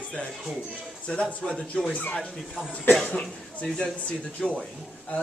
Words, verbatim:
they're called. So that's where the joists actually come together. So you don't see the join. Uh,